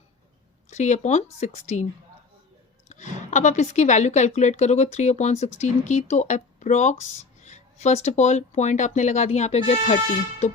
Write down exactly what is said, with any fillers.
Three upon sixteen. अब आप इसकी वैल्यू कैलकुलेट करोगे थ्री अपॉन सिक्सटीन की, तो approx first of all point आपने लगा दिया, यहाँ पे हो गया थर्टी, तो